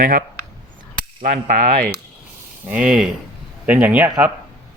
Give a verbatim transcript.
นะครับลั่นไปนี่เป็นอย่างเงี้ยครับ